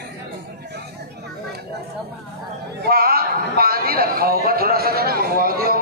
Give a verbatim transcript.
वहाँ पानी रखा होगा थोड़ा सा